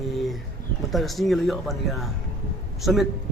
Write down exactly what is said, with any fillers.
Matagas ni ngayon pan nga summit